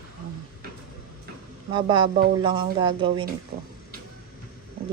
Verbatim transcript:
Mababaw lang ang gagawin ko.